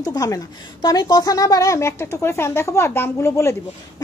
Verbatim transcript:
কিন্তু ঘামে না। তো আমি কথা না বাড়াই আমি একটা একটা করে ফ্যান দেখাবো আর দামগুলো বলে দিব।